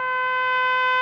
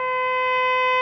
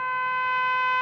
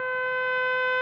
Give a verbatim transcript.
(no speech)